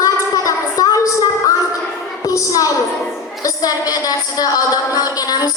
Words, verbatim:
Vazifadamizni alışlab, aniq teshlaymiz. Biz tarbiya darsida odobni o'rganamiz.